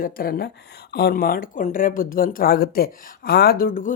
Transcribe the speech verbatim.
ಥರನ ಅವ್ರು ಮಾಡಿಕೊಂಡ್ರೆ ಬುದ್ಧಿವಂತರಾಗುತ್ತೆ. ಆ ದುಡ್ಡಿಗೂ